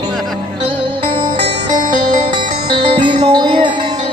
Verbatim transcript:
(no speech)